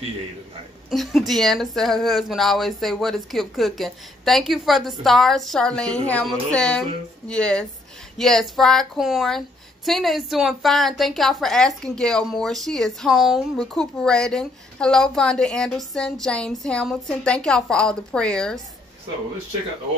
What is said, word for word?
D A tonight. Deanna said her husband always say, what is Kip cooking? Thank you for the stars, Charlene Hamilton. Yes. Yes, fried corn. Tina is doing fine. Thank y'all for asking Gail Moore. She is home, recuperating. Hello, Vonda Anderson, James Hamilton. Thank y'all for all the prayers. So let's check out the